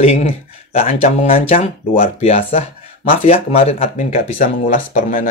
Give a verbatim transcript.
saling ancam-mengancam, luar biasa. Maaf ya kemarin admin gak bisa mengulas permainan